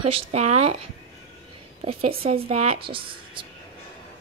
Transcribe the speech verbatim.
push that. But if it says that, just